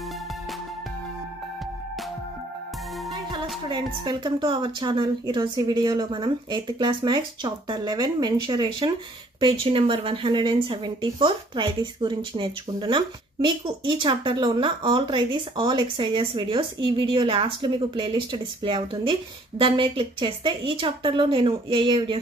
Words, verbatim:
Students, welcome to our channel. Ee roju video lo manam eighth class maths chapter eleven mensuration page number one seventy-four try this gurinchi నేర్చుకుంటున్నాం. మీకు ఈ chapter లో ఉన్న all try this all exercises videos ఈ video last లో మీకు playlist display అవుతుంది. దాని మీద క్లిక్ చేస్తే ఈ చాప్టర్ లో నేను ఏ ఏ వీడియోస్